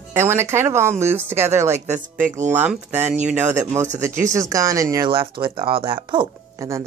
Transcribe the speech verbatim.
And when it kind of all moves together like this big lump, then you know that most of the juice is gone and you're left with all that pulp. And then